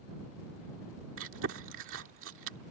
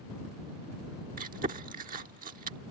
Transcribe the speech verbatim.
(no speech)